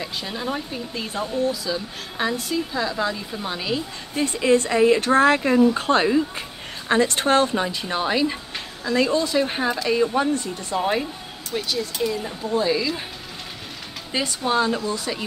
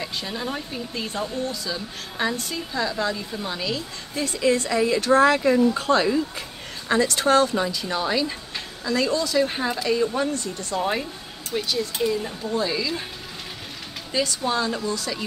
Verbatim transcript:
And I think these are awesome and super value for money. This is a dragon cloak and it's twelve ninety-nine, and they also have a onesie design which is in blue. This one will set you